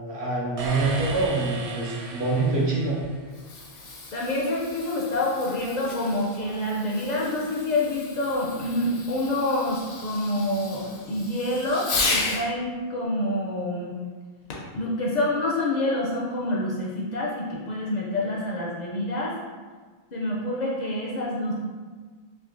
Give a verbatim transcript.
a México con pues, mojito chino. También se me está ocurriendo como que en las bebidas, no sé si has visto um, unos como hielos que traen como, que son, no son hielos, son como lucecitas y que puedes meterlas a las bebidas. Se me ocurre que esas luz